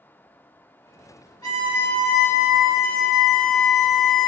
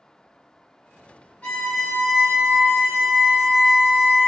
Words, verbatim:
(no speech)